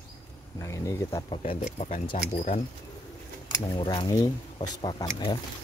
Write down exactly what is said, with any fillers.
Nah ini kita pakai untuk pakan campuran, mengurangi kos pakan ya.